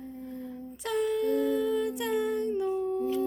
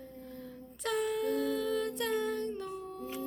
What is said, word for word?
짜장노